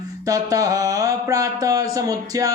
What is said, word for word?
ततः प्रातः समुत्थाय